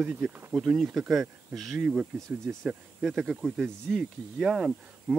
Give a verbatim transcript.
Смотрите, вот у них такая живопись вот здесь. Это какой-то Зиг, Ян.